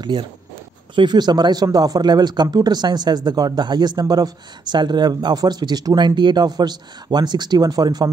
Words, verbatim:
earlier. So if you summarize from the offer levels, computer science has the got the highest number of salary uh, offers, which is two ninety-eight offers, one sixty-one for information